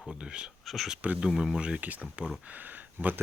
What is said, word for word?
Походу і все. Що щось придумаємо, може якісь там пару батарей.